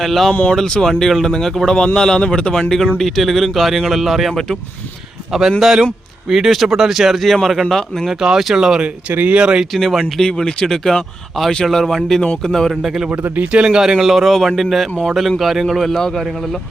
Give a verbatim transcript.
എല്ലാ മോഡൽസ് വണ്ടികളുണ്ട്. നിങ്ങൾക്ക് ഇവിടെ വന്നാലാണ് ഇവിടുത്തെ വണ്ടികളും ഡീറ്റെയിലുകളും കാര്യങ്ങളെല്ലാം അറിയാൻ പറ്റും. അപ്പോൾ എന്തായാലും വീഡിയോ ഇഷ്ടപ്പെട്ടാൽ ഷെയർ ചെയ്യാൻ മറക്കണ്ട. നിങ്ങൾക്ക് ആവശ്യമുള്ളവർ ചെറിയ റേറ്റിന് വണ്ടി വിളിച്ചെടുക്കുക, ആവശ്യമുള്ളവർ വണ്ടി നോക്കുന്നവരുണ്ടെങ്കിൽ ഇവിടുത്തെ ഡീറ്റെയിലും കാര്യങ്ങളിലും ഓരോ വണ്ടിൻ്റെ മോഡലും കാര്യങ്ങളും എല്ലാ കാര്യങ്ങളെല്ലാം